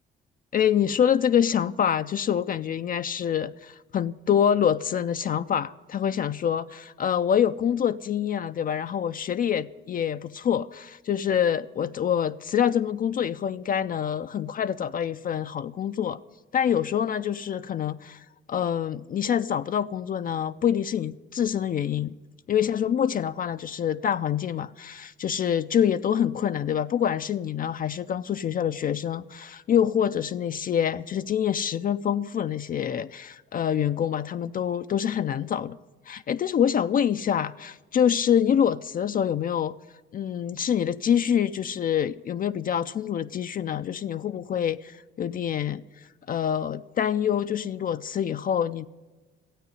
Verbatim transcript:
哎，你说的这个想法，就是我感觉应该是很多裸辞人的想法。他会想说，呃，我有工作经验了，对吧？然后我学历也也不错，就是我我辞掉这份工作以后，应该能很快的找到一份好的工作。但有时候呢，就是可能，呃，一下子找不到工作呢，不一定是你自身的原因，因为像说目前的话呢，就是大环境嘛，就是就业都很困难，对吧？不管是你呢，还是刚出学校的学生。又或者是那些就是经验十分丰富的那些呃员工吧，他们都都是很难找的。哎，但是我想问一下，就是你裸辞的时候有没有，嗯，是你的积蓄就是有没有比较充足的积蓄呢？就是你会不会有点呃担忧，就是你裸辞以后你